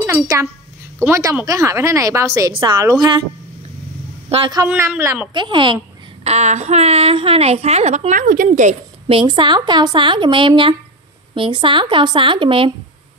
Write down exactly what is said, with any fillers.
năm trăm. Cũng ở trong một cái hộp như thế này, bao xịn sò luôn ha. Rồi không năm là một cái hàng à, hoa hoa này khá là bắt mắt của chính chị. Miệng sáu cao sáu giùm em nha. Miệng sáu cao sáu giùm em.